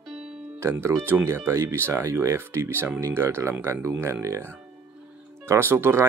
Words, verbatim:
Dan berujung ya bayi bisa I U F D, bisa meninggal dalam kandungan ya. Kalau struktur